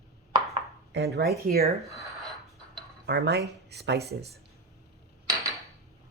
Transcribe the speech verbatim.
And right here are my spices.